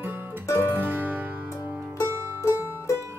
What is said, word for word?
(no speech)